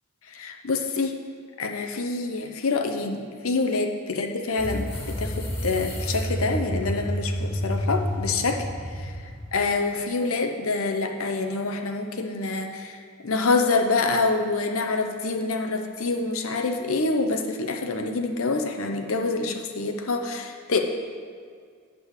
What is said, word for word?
بُصّي، أنا في في رأيين، في ولاد بجد فعلًا بتاخد الشكل ده، يعني ده اللي أنا باشوفه بصراحة بالشكل، آآ وفي ولاد آه، لأ، يعني هو إحنا ممكن آه، نهزر بقى ونعرف دي ونعرف دي ومش عارف إيه، وبس في الآخر لمّا نيجي نتجوّز، إحنا هنتجوّز اللي شخصيتها ت